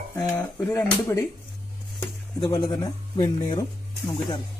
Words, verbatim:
ഒരു രണ്ട് പിടി ഇതുപോലെ തന്നെ വെണ്ണീറും നമുക്ക് ചേർക്കാം.